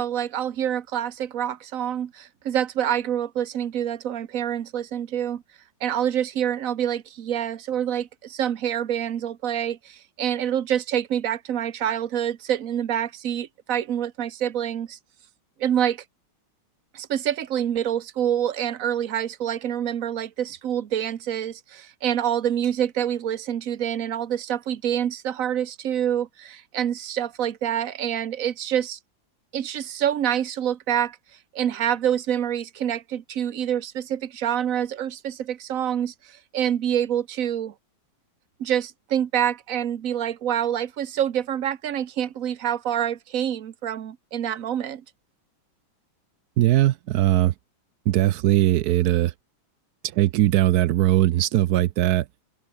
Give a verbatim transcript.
like, I'll hear a classic rock song 'cause that's what I grew up listening to, that's what my parents listened to, and I'll just hear it and I'll be like, "Yes," or, like, some hair bands will play, and it'll just take me back to my childhood sitting in the back seat fighting with my siblings. And, like, specifically middle school and early high school, I can remember, like, the school dances and all the music that we listened to then and all the stuff we danced the hardest to and stuff like that, and it's just it's just so nice to look back and have those memories connected to either specific genres or specific songs and be able to just think back and be like, "Wow, life was so different back then, I can't believe how far I've came from in that moment." Yeah, uh, definitely it, uh, take you down that road and stuff like that.